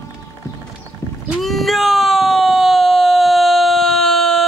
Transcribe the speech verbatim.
No!